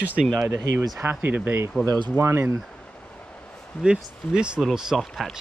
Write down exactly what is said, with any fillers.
Interesting though that he was happy to be, well, there was one in this this little soft patch